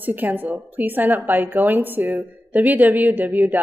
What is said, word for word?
to cancel, please sign up by going to w w w dot